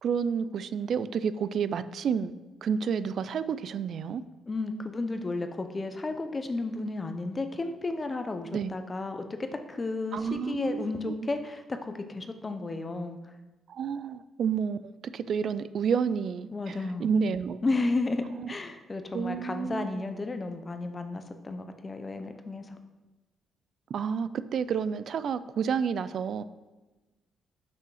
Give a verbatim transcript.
그런 곳인데 어떻게 거기에 마침 근처에 누가 살고 계셨네요. 음 그분들도 원래 거기에 살고 계시는 분이 아닌데 캠핑을 하러 네. 오셨다가 어떻게 딱 그 시기에 운 아. 좋게 딱 거기 계셨던 거예요. 어머 어떻게 또 이런 우연이 맞아요. 있네요. 그래서 정말 감사한 오. 인연들을 너무 많이 만났었던 것 같아요, 여행을 통해서. 아 그때 그러면 차가 고장이 나서